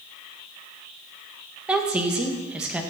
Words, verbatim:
That's easy, his captain